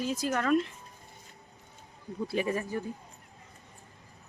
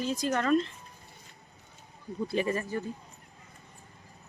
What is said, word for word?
নিয়েছি কারণ ভূত লেগে যায় যদি।